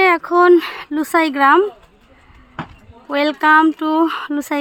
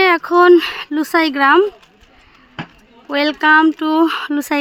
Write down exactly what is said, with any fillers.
এখন লুসাই গ্রাম। Welcome to Lushai.